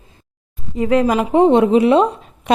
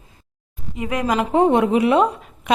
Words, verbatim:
ఇవే మనకు ఒరుగుల్లో